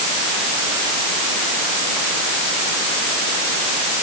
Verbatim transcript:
(no speech)